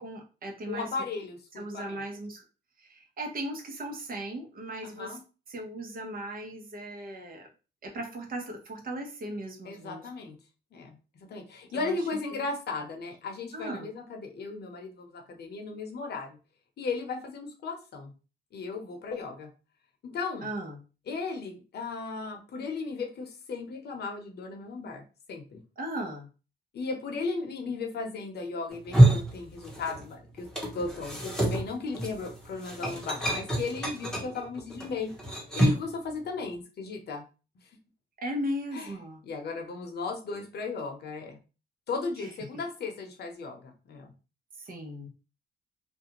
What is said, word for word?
Com é, tem O mais aparelho, você o usa mais equipamento. uns é, tem uns que são sem, mas Aham. você usa mais, eh, é pra fortaç fortalecer mesmo os músculos. Exatamente, é, exatamente. E Eu olha que acho coisa inte engraçada, né, a gente vai na Hã. mesma acade eu e meu marido vamos na academia no mesmo horário, e ele vai fazer musculação, e eu vou pra ioga. Então, Hã. ele, ah, por ele me ver porque eu sempre reclamava de dor na minha lombar, sempre. Hã. E é por ele me me ver fazendo a ioga e ver que eu tenho resultados ma que eu que eu tô que eu tô bem, não que ele tenha pro problema na lombar, mas que ele viu que eu estava me sentindo bem. Ele começou a fazer também, você acredita? É mesmo? E agora vamos nós dois pra ioga, é. Todo dia, de segunda a sexta a gente faz ioga. É. Sim.